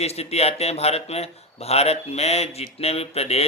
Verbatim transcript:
स्थिति आते हैं भारत में भारत में जितने भी प्रदेश